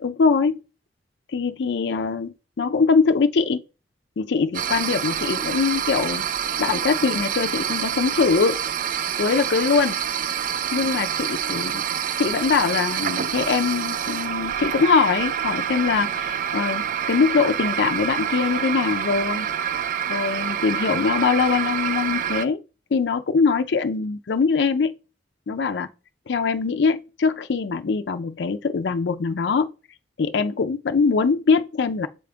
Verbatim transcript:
Đúng rồi. Thì thì, ờ, nó cũng tâm sự với chị, thì chị thì quan điểm của chị cũng, kiểu, bản chất thì ngày xưa chị không có sống thử, cưới là cưới luôn. Nhưng mà chị thì chị vẫn bảo là "Thế em" ừm, chị cũng hỏi, hỏi xem là, ờ, cái mức độ tình cảm với bạn kia như thế nào rồi, rồi tìm hiểu nhau bao lâu, bao lâu, lâu như thế. Thì nó cũng nói chuyện giống như em ấy, nó bảo là "Theo em nghĩ ấy, trước khi mà đi vào một cái sự ràng buộc nào đó, thì em cũng vẫn muốn biết xem là"